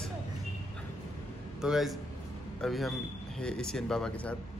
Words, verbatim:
तो गाइस अभी हम है एशियन बाबा के साथ।